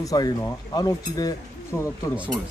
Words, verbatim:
さんさいのあの木で育っとるわけ。そうです。